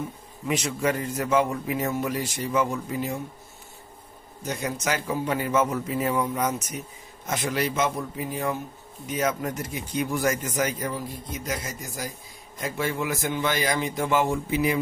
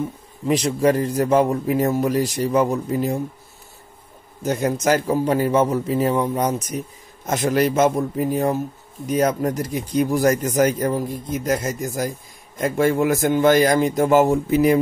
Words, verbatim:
মিশুক গাড়ির যে বাবুল প্রিমিয়াম বলি সেই বাবুল প্রিমিয়াম দেখেন চার কোম্পানির বাবুল প্রিমিয়াম আমরা আনছি। আসলে এই বাবুল প্রিমিয়াম দিয়ে আপনাদেরকে কি বুঝাইতে চাই এবং কি কি দেখাইতে চাই। এক ভাই বলেছেন ভাই আমি তো বাবুল প্রিমিয়াম